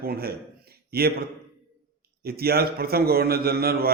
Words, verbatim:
पूर्ण है। ये इतिहास प्रथम गवर्नर जनरल